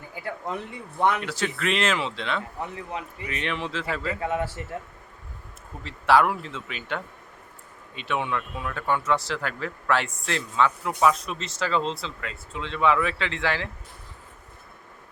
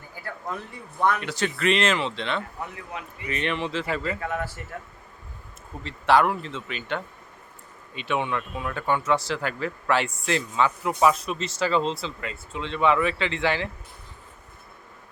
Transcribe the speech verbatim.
এটা only one, এটা হচ্ছে গ্রিনের মধ্যে না, অনলি ওয়ান পিস গ্রিনের মধ্যে থাকবে, কালার আছে এটা, খুবই দারুণ কিন্তু প্রিন্টটা। এটা ওনাটা ওনাটা কন্ট্রাস্টে থাকবে, প্রাইস সেম মাত্র পাঁচশো বিশ টাকা হোলসেল প্রাইস। চলে যাবো আরও একটা ডিজাইনে।